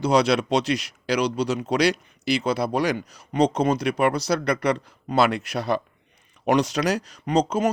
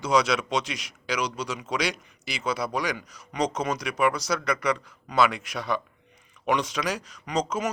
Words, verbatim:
দু হাজার পঁচিশ এর উদ্বোধন করে এই কথা বলেন মুখ্যমন্ত্রী প্রফেসর ডক্টর মানিক সাহা। অনুষ্ঠানে মুখ্যমন্ত্রী